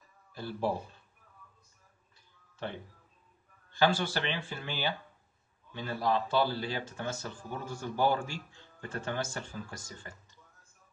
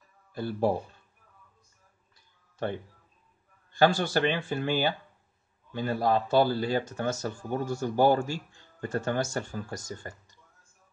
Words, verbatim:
الباور. طيب خمسة وسبعين في المية من الأعطال اللي هي بتتمثل في بوردة الباور دي بتتمثل في مكثفات.